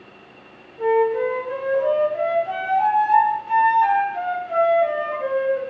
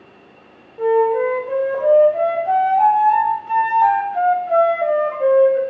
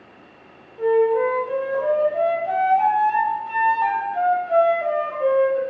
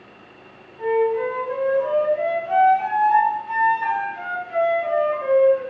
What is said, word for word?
(no speech)